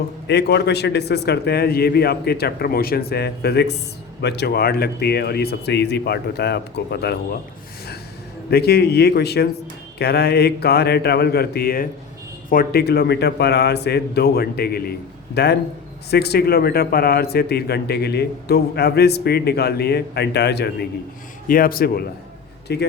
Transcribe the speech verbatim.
एक और question discuss करते हैं, ये भी आपके चैप्टर मोशंस है। फिज़िक्स बच्चों को हार्ड लगती है और ये सबसे इजी पार्ट होता है, आपको पता होगा। देखिए ये क्वेश्चन कह रहा है एक कार है ट्रैवल करती है चालीस किलोमीटर पर आवर से दो घंटे के लिए, दैन साठ किलोमीटर पर आवर से तीन घंटे के लिए, तो एवरेज स्पीड निकालनी है एंटायर जर्नी की, ये आपसे बोला है। ठीक है,